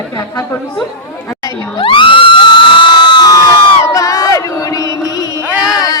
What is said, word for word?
ব্যাখ্যা কৰিছো।